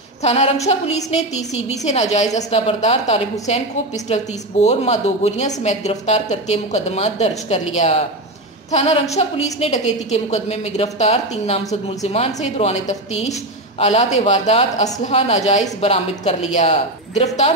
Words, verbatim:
थाना रंगशाह पुलिस ने टीसीबी से नाजायज असला बरदार तारिक हुसैन को पिस्टल तीस बोर व दो गोलियां समेत गिरफ्तार करके मुकदमा दर्ज कर लिया। थाना रंगशाह पुलिस ने डकैती के मुकदमे में गिरफ्तार तीन नामजद मुलजिमान से दौरान तफ्तीश आलात वारदात असलहा नाजायज बरामद कर लिया। गिरफ्तार